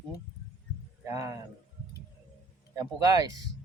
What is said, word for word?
Hmm? Yan. Yan po guys.